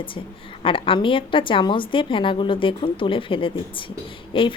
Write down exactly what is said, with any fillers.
আর আমি একটা চামচ দিয়ে ফেনাগুলো দেখুন তুলে ফেলে দিচ্ছি। এই